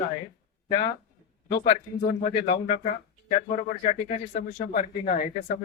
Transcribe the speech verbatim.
आहे त्या no parking zone मध्ये लावून टाका. त्याचबरोबर ज्या ठिकाणी समुच्चय पार्किंग आहे त्या